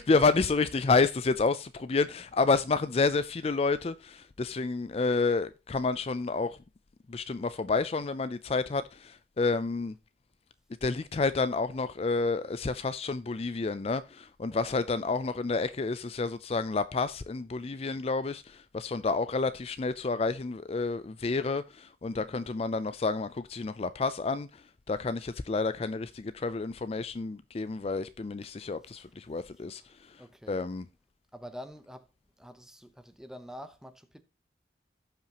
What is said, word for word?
Mir war nicht so richtig heiß, das jetzt auszuprobieren, aber es machen sehr, sehr viele Leute. Deswegen äh, kann man schon auch bestimmt mal vorbeischauen, wenn man die Zeit hat. Ähm, der liegt halt dann auch noch, äh, ist ja fast schon Bolivien, ne? Und was halt dann auch noch in der Ecke ist, ist ja sozusagen La Paz in Bolivien, glaube ich, was von da auch relativ schnell zu erreichen äh, wäre. Und da könnte man dann noch sagen, man guckt sich noch La Paz an. Da kann ich jetzt leider keine richtige Travel Information geben, weil ich bin mir nicht sicher, ob das wirklich worth it ist. Okay. Ähm, Aber dann habt, hattest, hattet ihr dann nach Machu Picchu